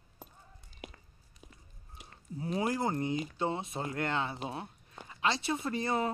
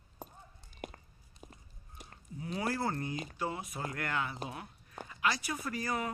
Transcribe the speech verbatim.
Muy bonito, soleado. Ha hecho frío.